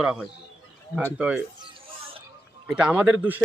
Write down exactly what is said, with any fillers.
করা হয়। তো এটা আমাদের দোষে